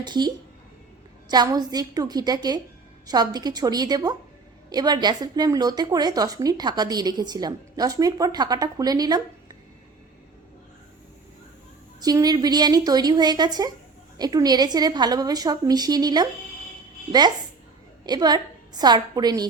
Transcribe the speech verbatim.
ঘি, চামচ দিয়ে একটু ঘিটাকে সব দিকে ছড়িয়ে দেব। এবার গ্যাসের ফ্লেম লোতে করে দশ মিনিট ঢাকা দিয়ে রেখেছিলাম। দশ মিনিট পর ঢাকাটা খুলে নিলাম। চিংড়ির বিরিয়ানি তৈরি হয়ে গেছে। একটু নেড়ে চেড়ে ভালোভাবে সব মিশিয়ে নিলাম। ব্যাস, এবার সার্ভ করে নিই।